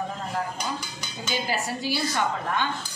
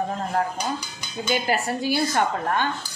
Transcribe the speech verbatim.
அதான் நல்லாயிருக்கும். இப்படியே பிசைஞ்சியும் சாப்பிட்லாம்.